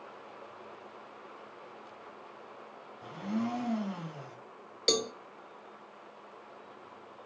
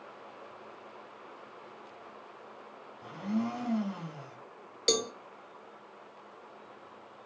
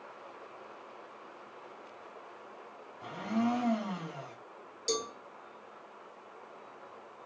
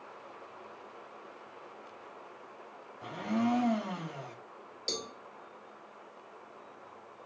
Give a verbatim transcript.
(no speech)